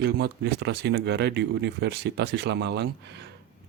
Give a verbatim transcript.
Ilmu Administrasi Negara di Universitas Islam Malang